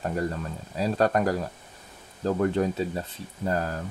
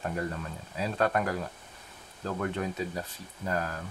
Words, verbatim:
Tanggal naman yan. Ayan, natatanggal nga. Double jointed na, na